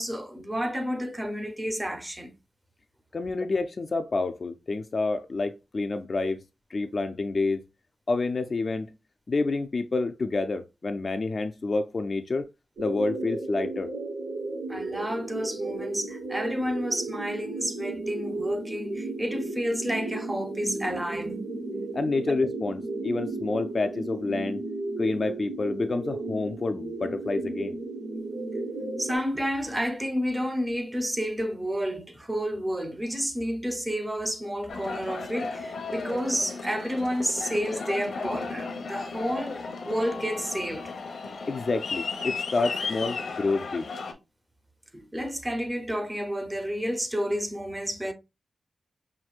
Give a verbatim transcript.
So, what about the community's action? Community actions are powerful. Things are like cleanup drives, tree planting days, awareness event. They bring people together. When many hands work for nature, the world feels lighter. I love those moments. Everyone was smiling, sweating, working. It feels like a hope is alive. And nature responds. Even small patches of land cleaned by people becomes a home for butterflies again. Sometimes I think we don't need to save the world, whole world. We just need to save our small corner of it because everyone saves their corner. The whole world gets saved. Exactly. It starts small, grows big. Let's continue talking about the real stories, moments where